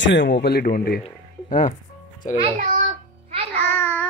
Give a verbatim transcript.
Mobile ही ढूंढ रही है। हाँ चलेगा। Hello hello